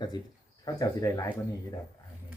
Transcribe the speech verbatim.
ก็สิเขาเจ้าสิได้หลายกว่านี้อยู่ดอกอันนี้